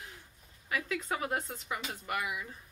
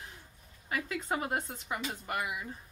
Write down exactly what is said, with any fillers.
I think some of this is from his barn.